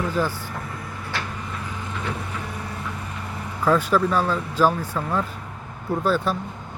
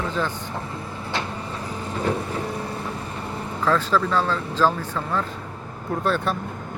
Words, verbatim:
Yapacağız. Karşıda binalar, canlı insanlar. Burada yatan